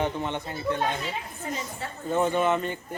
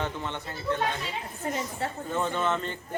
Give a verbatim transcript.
तुम्हाला सांगितलेलं आहे. जवळजवळ आम्ही एक